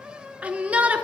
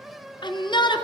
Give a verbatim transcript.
I'm not